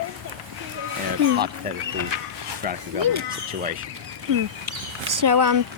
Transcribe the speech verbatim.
in a hypothetical radical government situation. Hmm. So, um,